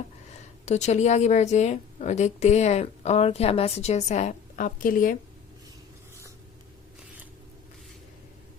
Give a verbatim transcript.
तो चलिए आगे बढ़ते हैं और देखते हैं और क्या मैसेजेस है आपके लिए।